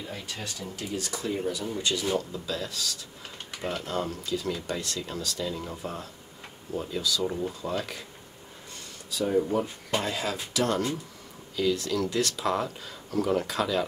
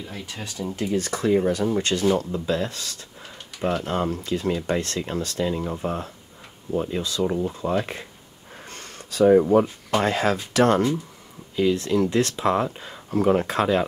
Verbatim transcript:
A test in Diggers Clear Resin, which is not the best, but um, gives me a basic understanding of uh, what it'll sort of look like. So what I have done is, in this part I'm going to cut out